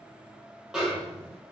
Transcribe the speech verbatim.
(no speech)